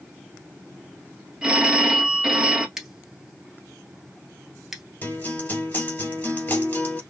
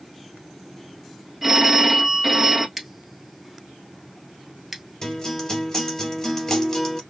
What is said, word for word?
(no speech)